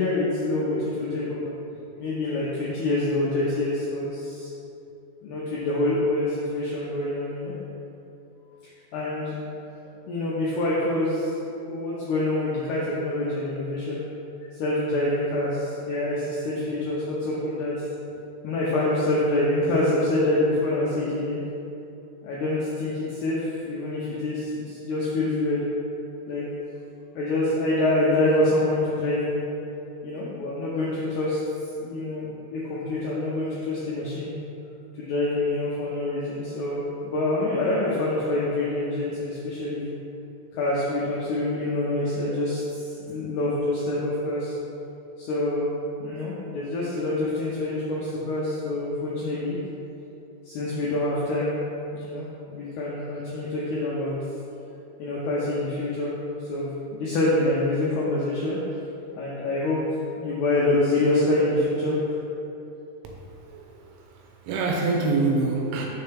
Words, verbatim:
it's ndogo tu chochote, maybe like twenty years or thirty years old, not with the whole oil situation going on, you know. And you know, before I close, what's going on with the car technology and innovation? Self-driving cars, A I assisted features. What's up with that? I'm not a fan of self-driving cars. I've said that before and I'll say it again. I don't think it's safe, even if it is. It just feels weird. Like I just either I drive or someone to drive me, you know. But I'm not going to trust, you know, a computer. I'm not going to trust a machine to drive me, you know, for no reason. So, but I mean, I am a fan of hybrid engines, especially cars with absolutely no noise. I just love those type of cars. So, you know, there's just a lot of things when it comes to cars. So, unfortunately, since we don't have time, you know, we can continue talking about, you know, cars in the future. So, this has been an amazing conversation, and I hope you buy a luxurious car in the future. Yeah, thank you. you know.